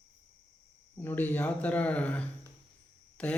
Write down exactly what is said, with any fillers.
ನೋಡಿ ಯಾವ ಥರ ತಯಾರು